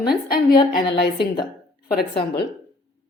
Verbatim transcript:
and we are analyzing them. For example,